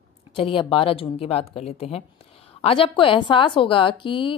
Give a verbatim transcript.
चलिए अब बारह जून की बात कर लेते हैं। आज आपको एहसास होगा कि